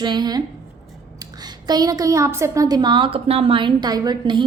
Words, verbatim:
रहे हैं, कहीं ना कहीं आपसे अपना दिमाग, अपना माइंड डाइवर्ट नहीं